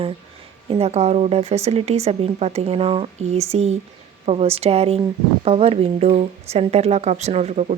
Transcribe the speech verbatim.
இந்த காரோட ஃபெசிலிட்டிஸ் அப்படின்னு பார்த்தீங்கன்னா AC, power steering, power window, centre lock ஆப்ஷனோட இருக்கக்கூடிய